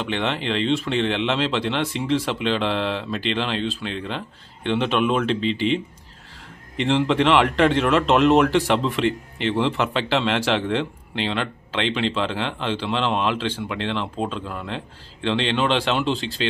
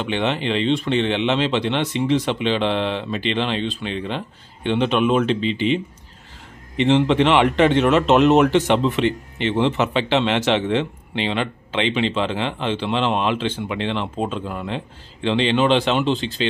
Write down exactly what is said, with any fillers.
Supply தான். இதில் use பண்ணிக்கிறது எல்லாமே பார்த்தீங்கன்னா சிங்கிள் சப்ளையோட மெட்டீரியல் தான் நான் யூஸ் பண்ணியிருக்கிறேன். இது வந்து டுவெல் வோல்ட் பிடி. இது வந்து பார்த்தீங்கன்னா ultra டிஜிட்டோட twelve volt sub free. இதுக்கு வந்து பர்ஃபெக்டாக மேட்ச் ஆகுது. நீங்கள் வேணால் ட்ரை பண்ணி பாருங்கள். அதுக்கு மாதிரி நான் ஆல்ட்ரேஷன் பண்ணி தான் நான் போட்டிருக்கேன். நான் இது வந்து என்னோட செவன் டூ சிக்ஸ் ஃபைவ்